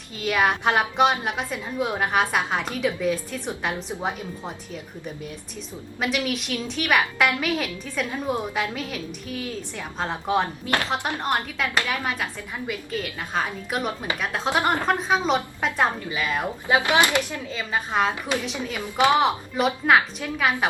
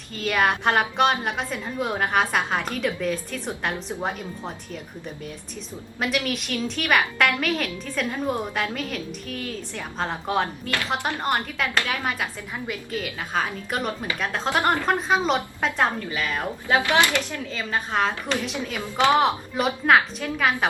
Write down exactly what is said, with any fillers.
เทียพารากอนแล้วก็เซ็นทรัลเวิลด์นะคะสาขาที่ the best ที่สุดแต่รู้สึกว่า Emporium คือ the best ที่สุดมันจะมีชิ้นที่แบบแตนไม่เห็นที่เซ็นทรัลเวิลด์แตนไม่เห็นที่สยามพารากอนมีคอตตอนออนที่แตนไปได้มาจากเซ็นทรัลเวสต์เกตนะคะอันนี้ก็ลดเหมือนกันแต่คอตตอนออนค่อนข้างลดประจำอยู่แล้วแล้วก็ เอช แอนด์ เอ็ม นะคะคือ เอช แอนด์ เอ็ม ก็ลดหนักเช่นกันแต่